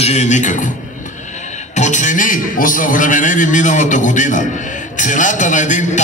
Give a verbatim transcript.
Никакво. По цени осъвременени миналата година, цената на един